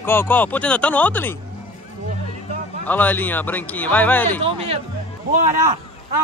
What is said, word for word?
Qual, qual? Pô, tu ainda tá no alto, Elinho? Olha lá, Elinho, a branquinha. Vai, vai, Elinho. Bora!